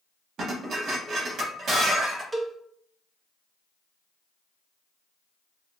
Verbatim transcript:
(no speech)